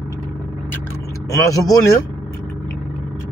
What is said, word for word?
Unasubuni?